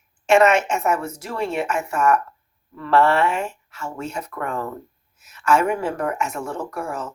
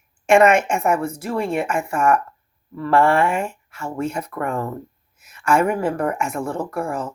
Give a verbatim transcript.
And I, as I was doing it, I thought, my, how we have grown. I remember as a little girl